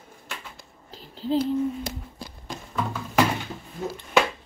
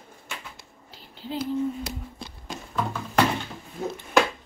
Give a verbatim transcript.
Ding, ding, ding.